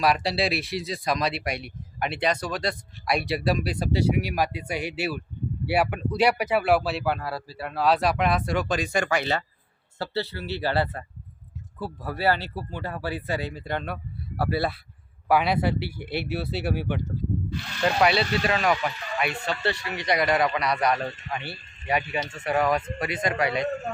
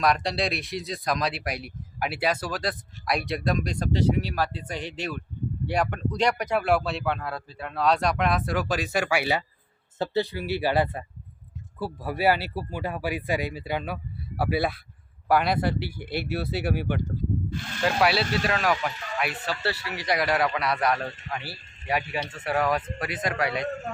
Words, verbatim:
मार्तंड ऋषींची समाधी पाहिली आणि त्यासोबतच आई जगदंबे सप्तशृंगी मातेचं हे देऊळ जे आपण उद्याच्या ब्लॉगमध्ये पाहणार आहोत मित्रांनो। आज आपण हा सर्व परिसर पाहिला सप्तशृंगी गडाचा। खूप भव्य आणि खूप मोठा हा परिसर आहे मित्रांनो, आपल्याला पाहण्यासाठी एक दिवसही कमी पडतो। तर पाहिलं मित्रांनो आपण आई सप्तशृंगीच्या गडावर आपण आज आलो आणि या ठिकाणचा सर्व आवाज परिसर पाहिलाय।